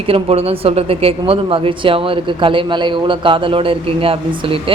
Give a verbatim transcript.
சீக்கிரம் போடுங்கன்னு சொல்கிறத கேட்கும்போது மகிழ்ச்சியாகவும் இருக்குது. கலை மேலே எவ்வளோ காதலோடு இருக்கீங்க அப்படின்னு சொல்லிட்டு